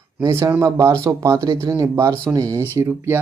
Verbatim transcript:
મહેસાણામાં બારસો પાંત્રીસ ને બારસો ને એંસી રૂપિયા।